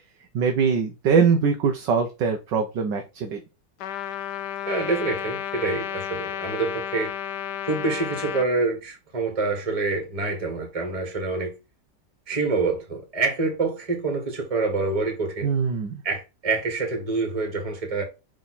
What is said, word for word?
Maybe then we could solve their problem actually. হ্যাঁ, definitely সেটাই আসলে। আমাদের পক্ষে খুব বেশি কিছু করার ক্ষমতা আসলে নাই তেমন একটা। আমরা আসলে অনেক সীমাবদ্ধ। একের পক্ষে কোনো কিছু করা বরাবরই কঠিন। হুম। এক একের সাথে দুই হয়ে যখন সেটা